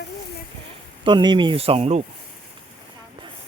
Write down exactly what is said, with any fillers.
ต้นนี้มีอยู่สองลูก